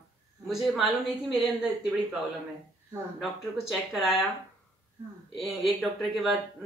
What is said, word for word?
मुझे मालूम नहीं थी मेरे अंदर इतनी बड़ी प्रॉब्लम है। हाँ। डॉक्टर को चेक कराया, हाँ। एक डॉक्टर के बाद